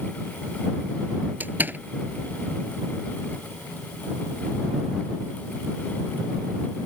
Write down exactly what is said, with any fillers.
(no speech)